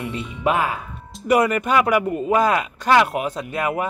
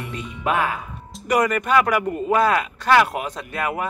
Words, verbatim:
ดีบ้าโดยในภาพระบุว่าข้าขอสัญญาว่า